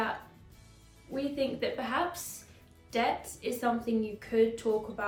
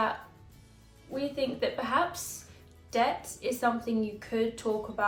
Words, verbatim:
we think that perhaps debt is something you could talk about